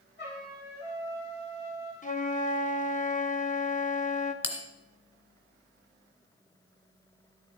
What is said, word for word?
(no speech)